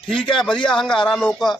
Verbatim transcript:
ਠੀਕ ਹੈ, ਵਧੀਆ ਹੰਗਾਰਾ ਲੋਕ